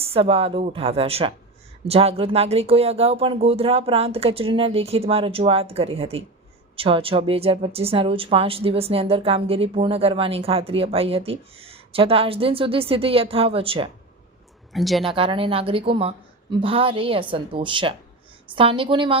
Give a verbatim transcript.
સવાલો ઉઠાવ્યા છે. જાગૃત નાગરિકોએ અગાઉ પણ ગોધરા પ્રાંત કચેરીને લેખિતમાં રજૂઆત કરી હતી. છ છ બે હજાર પચીસના રોજ પાંચ દિવસની અંદર કામગીરી પૂર્ણ કરવાની ખાતરી અપાઈ હતી, છતાં આજ દિન સુધી સ્થિતિ યથાવત છે, જેના કારણે નાગરિકોમાં ભારે અસંતોષ છે. સ્થાનિકોની માંગ